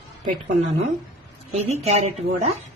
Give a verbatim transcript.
పెట్టుకున్నాను. ఇది క్యారెట్ కూడా